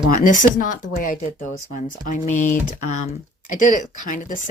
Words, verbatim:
want. And this is not the way I did those ones. I made, um, I did it kind of the